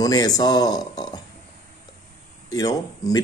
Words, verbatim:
उन्होंने ऐसा you know